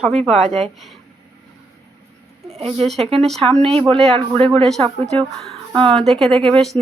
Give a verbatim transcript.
সবই পাওয়া যায়। এই যে সেখানে সামনেই বলে আর ঘুরে ঘুরে সব কিছু দেখে দেখে বেশ